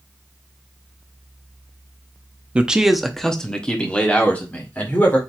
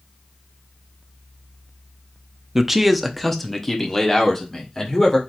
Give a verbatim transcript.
Lucia is accustomed to keeping late hours with me, and whoever